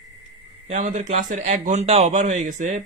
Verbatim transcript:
আমাদের ক্লাসের এক ঘন্টা ওভার হয়ে গেছে।